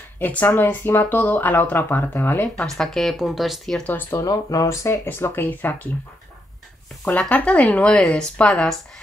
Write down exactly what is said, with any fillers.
echando encima todo a la otra parte, ¿vale? Hasta qué punto es cierto esto o no, no lo sé, es lo que dice aquí. Con la carta del nueve de espadas